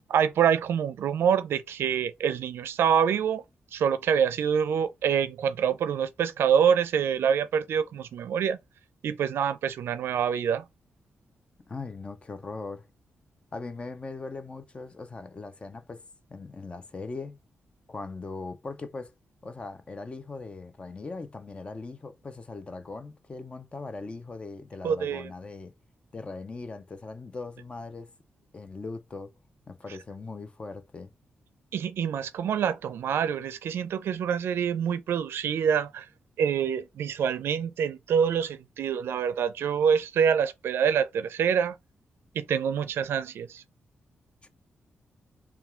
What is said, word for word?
Hay por ahí como un rumor de que el niño estaba vivo, solo que había sido eh, encontrado por unos pescadores, él había perdido como su memoria y pues nada, empezó una nueva vida. Ay, no, qué horror. A mí me, me duele mucho, o sea, la escena pues en, en la serie, cuando, porque pues, o sea, era el hijo de Rhaenyra y también era el hijo, pues, o sea, el dragón que él montaba era el hijo de, de la O de, dragona de, de Rhaenyra, entonces eran dos madres en luto, me parece muy fuerte. Y, y más como la tomaron, es que siento que es una serie muy producida, eh, visualmente, en todos los sentidos. La verdad, yo estoy a la espera de la tercera y tengo muchas ansias.